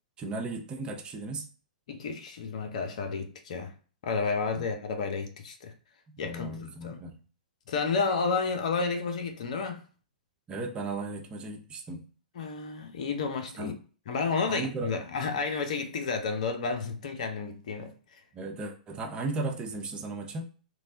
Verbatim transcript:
Kimlerle gittin? Kaç kişiydiniz? iki üç kişi bizim arkadaşlarla gittik ya. Araba vardı ya, arabayla gittik işte. Yakın Oo, zaten. süper. Sen de Alanya, Alanya'daki maça gittin değil mi? Evet, ben Alanya'daki maça gitmiştim. Ha, iyiydi o maçta. Sen Ben ona da hangi gittim taraf? de. Aynı maça gittik zaten, doğru. Ben unuttum kendim gittiğimi. Evet, evet. Ha- Hangi tarafta izlemiştin sen o maçı?